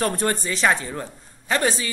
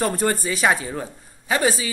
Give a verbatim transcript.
所以我们就会直接下结论：台北市